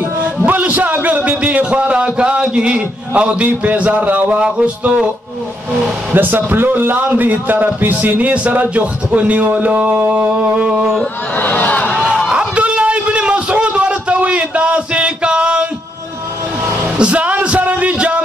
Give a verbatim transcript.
بل شاگرد دی خوارا کاگی او دی پیزار راواغستو د سپلو لاندی طرفی سینی سر جخت انیولو عبداللہ ابن مسعود ورطوی داسی کان زان سر دی جام